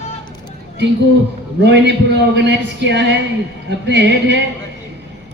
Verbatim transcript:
टिंकू रॉय ने पूरा ऑर्गेनाइज किया है, अपने हेड है